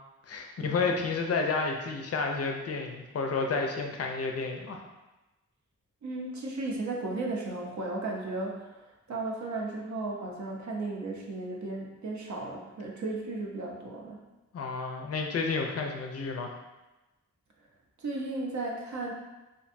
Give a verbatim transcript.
你会平时在家里自己下一些电影，或者说在线看一些电影吗？嗯，其实以前在国内的时候会，我感觉到了芬兰之后，好像看电影的时间就变变少了，呃追剧就比较多了。啊、那你最近有看什么剧吗？最近在看。